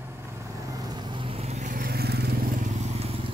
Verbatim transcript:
(no speech)